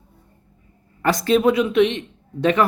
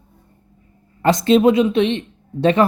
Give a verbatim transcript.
আজকে এই পর্যন্তই, দেখা